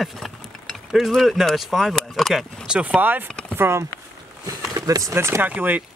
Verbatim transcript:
left. There's literally, no, there's five left. Okay, so five from, let's let's calculate